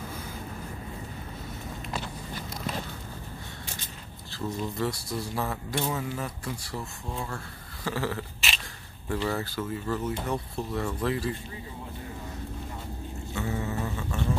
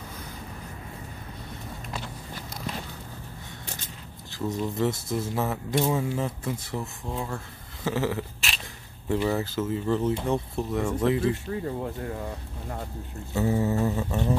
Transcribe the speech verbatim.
Chula Vista's not doing nothing so far. They were actually really helpful, that lady. Was it through street or was it uh, not through street? Uh, I don't